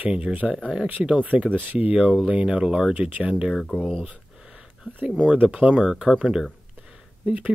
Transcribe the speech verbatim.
changers. I, I actually don't think of the C E O laying out a large agenda or goals. I think more the plumber or carpenter. These people